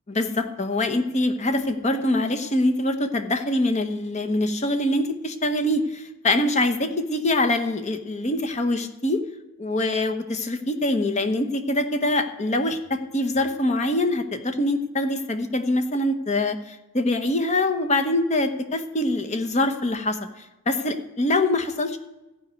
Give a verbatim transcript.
بالضبط، هو أنتِ هدفِك برضه معلش إن أنتِ برضه تدّخري من ال من الشغل اللي أنتِ بتشتغليه، فأنا مش عايزاكِ تيجي على ال اللي أنتِ حوّشتيه و وتصرفيه تاني، لإن أنتِ كده، كده لو احتاجتيه في ظرف معيّن هتقدري إن أنتِ تاخدي السبيكة دي مثلًا ت تبيعيها وبعدين ت تكفّي ال الظرف اللي حصل، بس لو ما حصلش